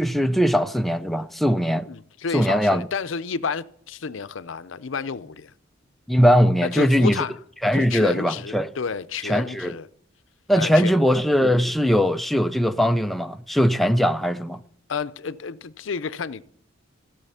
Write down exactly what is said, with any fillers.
是最少四年是吧？四五年，四五年的样子。但是一般四年很难的，一般就五年。一般五年，就是你是全日制的是吧？全对全职。那全职博士是有是有这个 funding 的吗？是有全奖还是什么？呃呃呃，这个看你